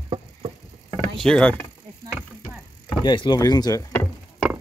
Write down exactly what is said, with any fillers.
It's nice. Cheerio. It's nice and flat. Yeah, it's lovely, isn't it?